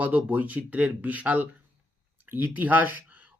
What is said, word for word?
পদ বৈচিত্র্যের বিশাল ইতিহাস